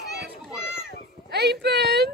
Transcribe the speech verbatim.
Eén punt!